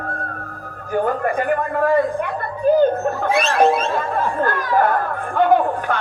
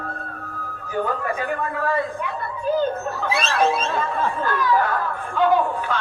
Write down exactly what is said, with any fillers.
जेवण कशाने वाढणार आहे?